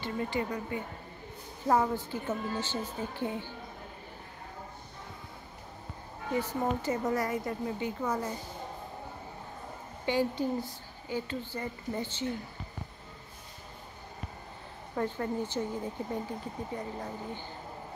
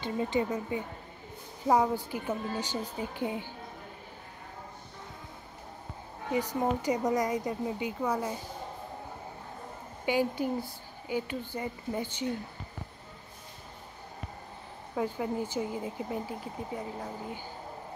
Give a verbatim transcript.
में टेबल पे फ्लावर्स की कॉम्बिनेशंस देखें। ये स्मॉल टेबल है, इधर में बिग वाला है। Paintings A to Z matching. First furniture ये देखिए पेंटिंग कितनी प्यारी लग रही है।